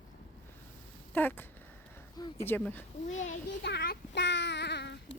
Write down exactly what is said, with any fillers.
Tak, idziemy.